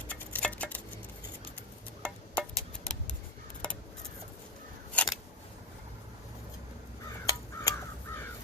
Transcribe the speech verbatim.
(no speech)